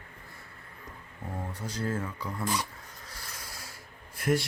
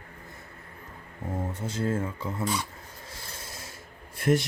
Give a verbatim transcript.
어 사실 아까 한 세 시